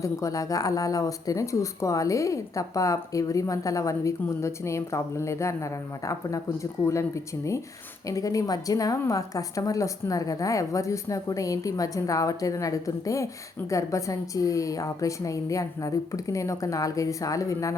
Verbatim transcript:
ఇంకోలాగా అలా అలా వస్తేనే చూసుకోవాలి తప్ప ఎవ్రీ మంత్ అలా వన్ వీక్ ముందు వచ్చిన ఏం ప్రాబ్లం లేదు అన్నారనమాట. అప్పుడు నాకు కొంచెం కూల్ అనిపించింది. ఎందుకంటే ఈ మధ్యన మా కస్టమర్లు వస్తున్నారు కదా, ఎవరు చూసినా కూడా ఏంటి ఈ మధ్యన రావట్లేదని అడుగుతుంటే గర్భసంచి ఆపరేషన్ అయ్యింది అంటున్నారు. ఇప్పటికి నేను ఒక నాలుగైదు సార్లు విన్నాను